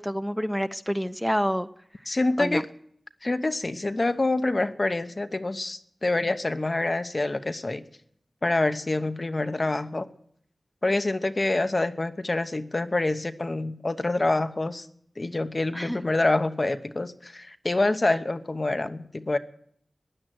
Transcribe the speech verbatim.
como primera experiencia o, o Siento no? que, creo que sí, siento que como primera experiencia, tipo, s- debería ser más agradecida de lo que soy por haber sido mi primer trabajo. Porque siento que, o sea, después de escuchar así tu experiencia con otros trabajos, y yo que el- mi primer trabajo fue Épicos, igual sabes lo, cómo eran, tipo,